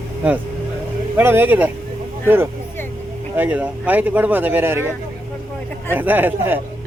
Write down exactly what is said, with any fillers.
ಹಾಂ ಮೇಡಮ್ ಹೇಗಿದೆ ಟೂರು? ಹೇಗಿದೆ ಮಾಹಿತಿ ಕೊಡ್ಬೋದಾ ಬೇರೆಯವರಿಗೆ?